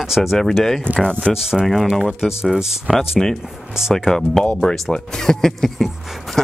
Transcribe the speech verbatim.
It says every day. Got this thing, I don't know what this is. That's neat. It's like a ball bracelet.